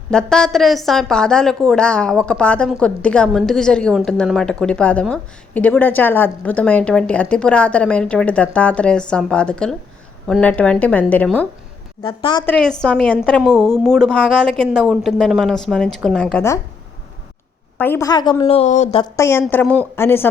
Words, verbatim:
దత్తాత్రేయ స్వామి పాదాలు కూడా ఒక పాదం కొద్దిగా ముందుకు జరిగి ఉంటుందన్నమాట, కుడి పాదము. ఇది కూడా చాలా అద్భుతమైనటువంటి అతి పురాతనమైనటువంటి దత్తాత్రేయ స్వామి పాదుకలు ఉన్నటువంటి మందిరము. దత్తాత్రేయ స్వామి యంత్రము మూడు భాగాల కింద ఉంటుందని మనం స్మరించుకున్నాం కదా. పై భాగంలో దత్త యంత్రము అని